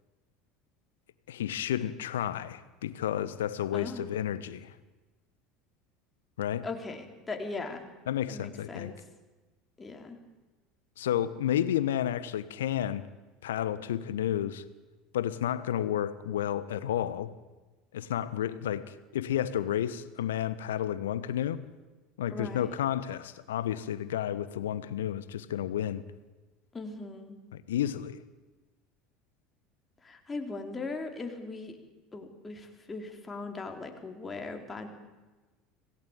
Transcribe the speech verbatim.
he shouldn't try because that's a waste oh. of energy. Right? Okay. That, yeah. That makes that sense, makes I sense. think. Yeah. So maybe a man actually can paddle two canoes, but it's not going to work well at all. It's not like if he has to race a man paddling one canoe, like right. there's no contest. Obviously, the guy with the one canoe is just going to win mm-hmm. like easily. I wonder if we if we found out like where bad